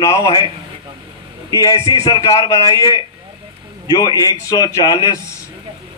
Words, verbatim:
चुनाव है कि ऐसी सरकार बनाइए जो एक सौ चालीस